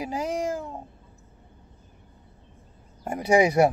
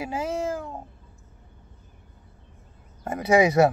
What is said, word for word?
Now, let me tell you something.